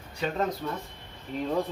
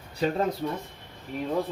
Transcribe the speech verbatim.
children's mass ఈరోజు